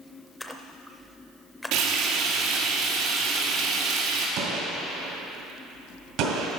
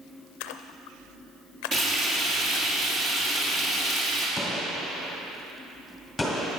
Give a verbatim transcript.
(no speech)